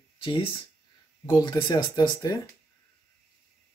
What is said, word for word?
Cheese গলতেছে আস্তে আস্তে।